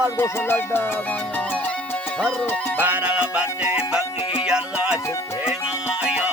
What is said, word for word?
gosolarda maya har barabande bagi Allah sutena ya